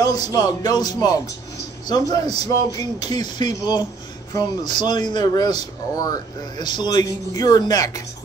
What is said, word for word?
Don't smoke, don't smoke. Sometimes smoking keeps people from slitting their wrist or slitting your neck.